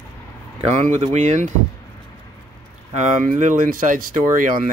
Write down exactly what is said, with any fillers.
Gone with the Wind. Um, little inside story on that.